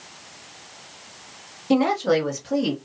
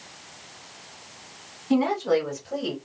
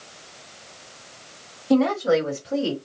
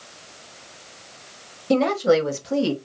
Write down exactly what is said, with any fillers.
He naturally was pleased.